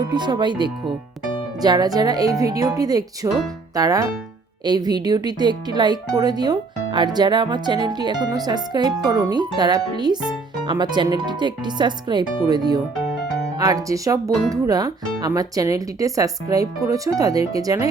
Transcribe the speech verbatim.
ভিডিওটি সবাই দেখো। যারা যারা এই ভিডিওটি দেখছো তারা এই ভিডিওটিতে একটি লাইক করে দিও, আর যারা আমার চ্যানেলটি এখনো সাবস্ক্রাইব করোনি তারা প্লিজ আমার চ্যানেলটিতে একটি সাবস্ক্রাইব করে দিও। আর যেসব বন্ধুরা আমার চ্যানেলটিতে সাবস্ক্রাইব করেছো তাদেরকে জানাই